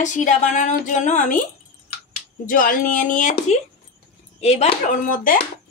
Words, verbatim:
শিরা বানানোর জন্য আমি জল নিয়ে নিয়েছি। এবার ওর মধ্যে